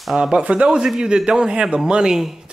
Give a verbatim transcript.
Uh, but for those of you that don't have the money